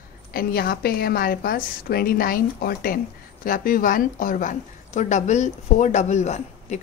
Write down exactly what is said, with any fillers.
and यहाँ पे है हमारे पास ट्वेंटी नाइन और टेन, तो यहाँ पे वन और वन, तो डबल फोर डबल वन,